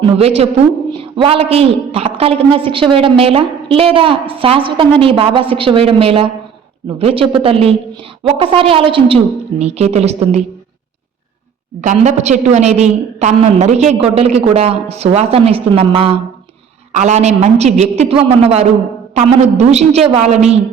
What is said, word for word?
నువ్వే చెప్పు, వాళ్ళకి తాత్కాలికంగా శిక్ష వేయడం మేలా లేదా శాశ్వతంగా నీ బాబా శిక్ష వేయడం మేలా? నువ్వే చెప్పు తల్లి, ఒక్కసారి ఆలోచించు, నీకే తెలుస్తుంది. గంధపు చెట్టు అనేది తన్ను నరికే గొడ్డలికి కూడా సువాసన ఇస్తుందమ్మా. అలానే మంచి వ్యక్తిత్వం ఉన్నవారు తమను దూషించే వాళ్ళని